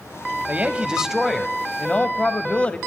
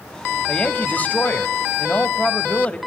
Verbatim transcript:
A Yankee destroyer, in all probability.